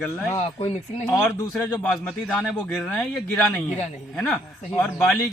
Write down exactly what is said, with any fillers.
हाँ, कोई मिक्सिंग नहीं। और दूसरे जो बासमती धान है वो गिर रहे हैं, ये गिरा नहीं है, गिरा नहीं है, है ना। और बाली